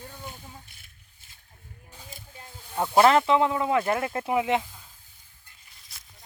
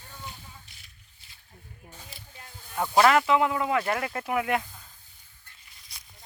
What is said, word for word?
ಆ ಕೊಡನ ತೊಗೊಂಬಂದು ಬಿಡಮ್ಮ ಜರಡಿ ಕೈ ತೊಗೊಂಡಲ್ಲಿ